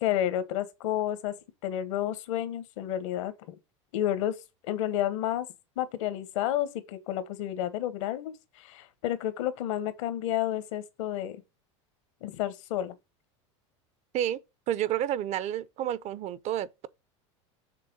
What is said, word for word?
querer otras cosas, tener nuevos sueños en realidad y verlos en realidad más materializados y que con la posibilidad de lograrlos. Pero creo que lo que más me ha cambiado es esto de estar sola. Sí, pues yo creo que es al final como el conjunto de